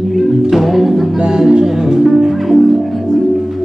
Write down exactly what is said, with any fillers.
Don't imagine